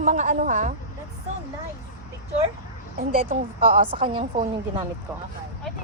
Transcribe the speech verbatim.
Mga ano ha? That's so nice. Picture? Hindi, itong, oo, sa kanyang phone yung ginamit ko. Okay.